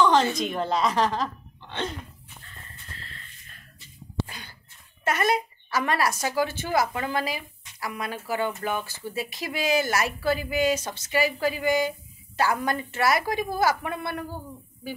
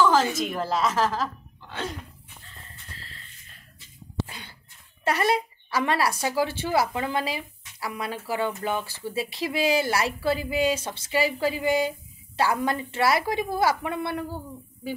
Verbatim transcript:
ପହଞ୍ଚି ଗଲା ତାହେଲେ ଆମେ ଆଶା କରୁଛୁ ଆପଣ ମାନେ ଆମମାନଙ୍କର ବ୍ଲଗ୍स को देखिबे लाइक करिवे सब्सक्राइब करिवे तो आम माने ट्राई करिवु आपण मानकु